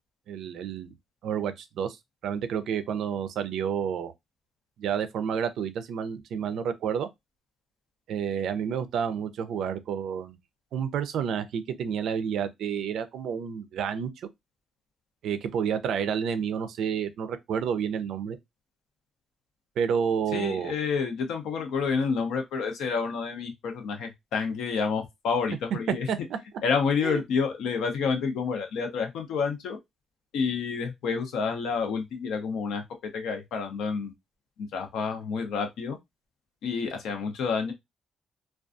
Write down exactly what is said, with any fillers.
el, el Overwatch dos. Realmente creo que cuando salió ya de forma gratuita, si mal, si mal no recuerdo, eh, a mí me gustaba mucho jugar con un personaje que tenía la habilidad de, era como un gancho eh, que podía atraer al enemigo, no sé, no recuerdo bien el nombre, Sí, pero eh, yo tampoco recuerdo bien el nombre, pero ese era uno de mis personajes tanque, digamos, favoritos, porque era muy divertido. Le, básicamente, ¿cómo era? Le atraes con tu gancho y después usabas la ulti, que era como una escopeta que va disparando en, en ráfagas muy rápido y hacía mucho daño.